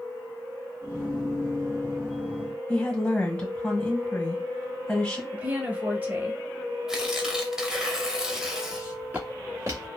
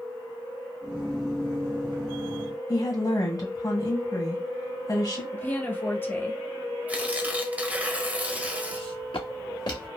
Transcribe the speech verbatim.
He had learned upon inquiry that a sh- pianoforte